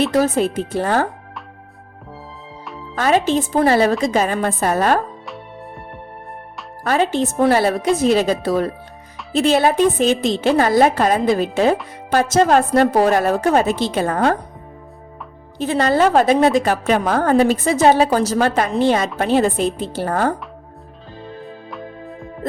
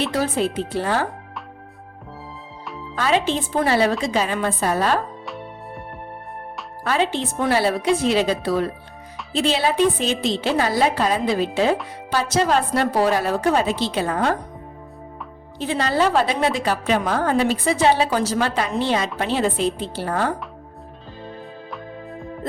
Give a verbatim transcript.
தூள் சேர்த்திக்கலாம். அரை டீஸ்பூன் அளவுக்கு கரம் மசாலா, அரை டீஸ்பூன் அளவுக்கு ஜீரகத்தூள். இது எல்லாத்தையும் சேர்த்திட்டு நல்லா கலந்து விட்டு பச்சை வாசனை போற அளவுக்கு வதக்கிக்கலாம். இது நல்லா வதங்கினதுக்கு அப்புறமா அந்த மிக்சர் ஜார்ல கொஞ்சமா தண்ணி ஆட் பண்ணி அதை சேர்த்திக்கலாம்.